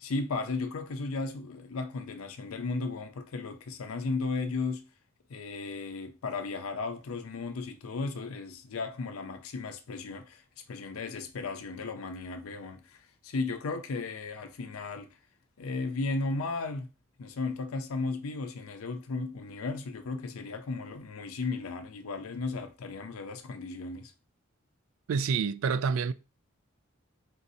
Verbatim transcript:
Sí, parce, yo creo que eso ya es la condenación del mundo, weón, porque lo que están haciendo ellos eh, para viajar a otros mundos y todo eso es ya como la máxima expresión, expresión de desesperación de la humanidad, weón. Sí, yo creo que al final, eh, bien o mal, en este momento acá estamos vivos y en ese otro universo yo creo que sería como lo- muy similar, igual eh, nos adaptaríamos a las condiciones. Pues sí, pero también